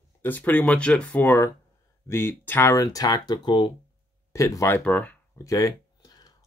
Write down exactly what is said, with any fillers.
that's pretty much it for the Taran Tactical Pit Viper. Okay.